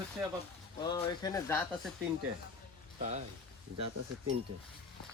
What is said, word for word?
হচ্ছে আবার এখানে জাত আছে তিনটে, তাই জাত আছে তিনটে।